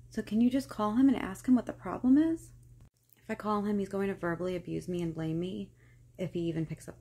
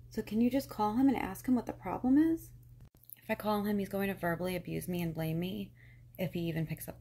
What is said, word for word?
So can you just call him and ask him what the problem is? If I call him, he's going to verbally abuse me and blame me if he even picks up